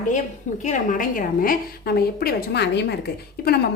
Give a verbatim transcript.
அப்படியே கீழே மடங்கிறாமல் நம்ம எப்படி வச்சோமோ அதே மாதிரி இருக்குது. இப்போ நம்ம